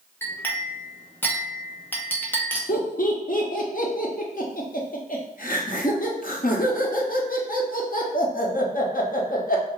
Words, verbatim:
(no speech)